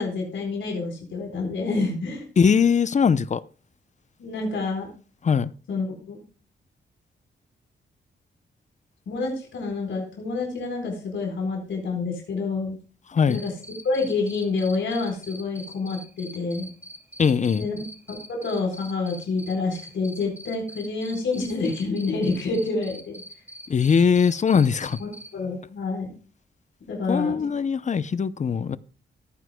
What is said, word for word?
絶対見ないでほしいって言われたんで。ええー、そうなんですか。なんか、はい。その、友達かな、なんか友達がなんかすごいハマってたんですけど、はい。なんかすごい下品で親はすごい困ってて、ええ、で、ええ。パパと母が聞いたらしくて、絶対クレヨンしんちゃんだけは見ないでくれって言われて、ええ、そうなんですか。もっと、はい。だかそら、んなに、はい、ひどくも。